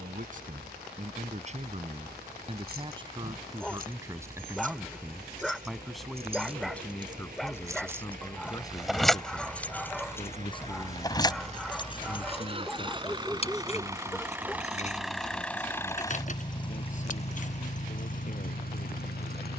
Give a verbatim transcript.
in Wixton, an under-chambermaid, and attached hers to her interest economically by persuading me to make her presents of some old dresses and other things, that whispering in the ear, and the small cestus with its strange whispers rolling from its feet, that some old fairy told its husband